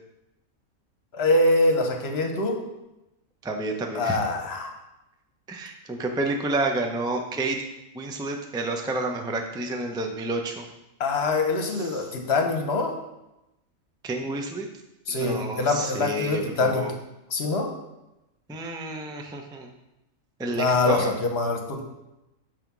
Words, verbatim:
Eh, ¿la saqué bien tú? También, también. Ah, ¿Con qué película ganó Kate Winslet el Oscar a la mejor actriz en el dos mil ocho? ah, él es el de Titanic, ¿no? ¿Kate Winslet? Sí, No el, am- el actor de sé, Titanic. bro. ¿Sí, no? Mm, El Ah, la lector. saqué mal. Tú.